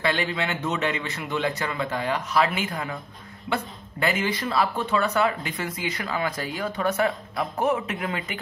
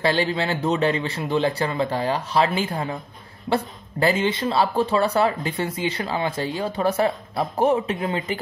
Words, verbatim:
पहले भी मैंने दो डेरिवेशन दो लेक्चर में बताया, हार्ड नहीं था ना। बस डेरिवेशन आपको थोड़ा सा डिफरेंशिएशन आना चाहिए और थोड़ा सा आपको ट्रिग्नोमेट्री